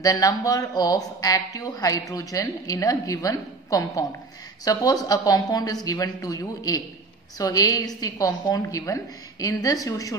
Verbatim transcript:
the number of active hydrogen in a given compound. Suppose a compound is given to you A. So A is the compound given. In this you should